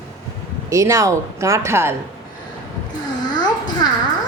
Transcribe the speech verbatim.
এ নাও কাঁঠাল। কাঁঠাল